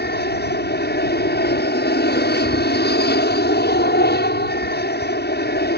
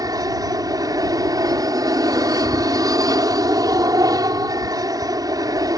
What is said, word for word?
(no speech)